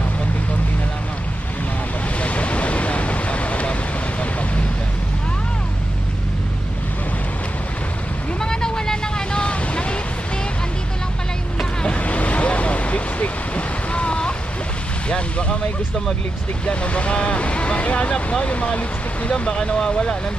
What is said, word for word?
konting-konting na lamang yung mga motorcycle na kanila sa makababot mo ng tampak dyan. Ah. Yung mga nawala ng ano, ng lipstick, andito lang pala yung lahat. Ayan o, lipstick. Oo. Yan, baka may gusto mag lipstick dyan o baka makihanap no, yung mga lipstick nila baka nawawala.